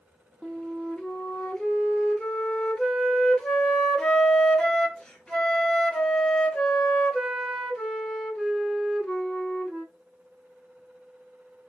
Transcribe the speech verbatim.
(no speech)